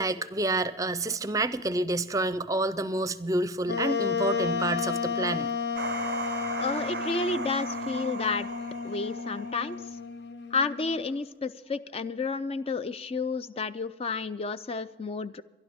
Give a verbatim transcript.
like we are uh, systematically destroying all the most beautiful and important parts of the planet. Uh, it really does feel that way sometimes. Are there any specific environmental issues that you find yourself more dr-